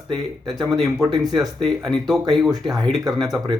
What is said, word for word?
असते, त्याच्यामध्ये इम्पॉर्टन्सी असते आणि तो काही गोष्टी हाईड करण्याचा प्रयत्न